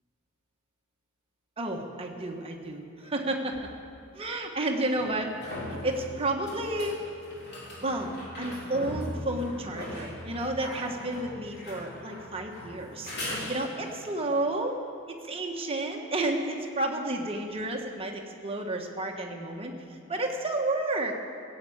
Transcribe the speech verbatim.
Oh, I do, I do. And you know what? It's probably, well, an old phone charger, you know, that has been with me for like five years. You know, it's slow, it's ancient, and it's probably dangerous. It might explode or spark any moment, but it still works.